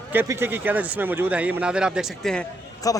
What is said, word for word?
के पी के की क़यादत जिसमें मौजूद है। ये मनाज़िर आप देख सकते हैं, खब